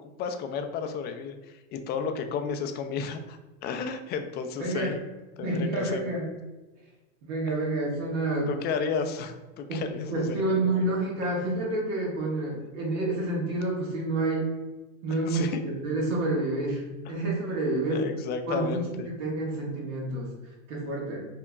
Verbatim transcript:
ocupas comer para sobrevivir y todo lo que comes es comida. Entonces, sí, tendría que ser. Venga, venga, es una ¿Tú qué harías? ¿Tú qué harías? cuestión muy lógica. Fíjate que bueno, en ese sentido, pues sí, no hay, no hay mucho que Sí, hacer, es sobrevivir. Es sobrevivir por mucho que exactamente. tengan sentimientos. Qué fuerte.